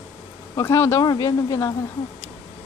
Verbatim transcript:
我看我等会儿别别拿回来。